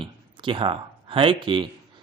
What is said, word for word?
ਕਿਹਾ ਹੈ ਕਿ